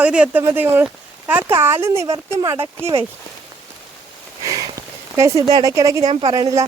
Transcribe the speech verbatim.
പകുതി എത്തുമ്പോഴത്തേക്കും ആ കാല് നിവർത്തി മടക്കി വൈ. ഗൈസ് ഇത് ഇടയ്ക്കിടയ്ക്ക് ഞാൻ പറയണില്ല,